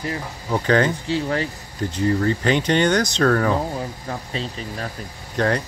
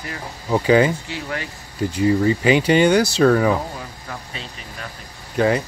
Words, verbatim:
Here. Okay. Ski lights. Did you repaint any of this or no? No, I'm not painting nothing. Okay.